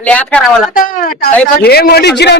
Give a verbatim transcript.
ఏం వడ్డించిన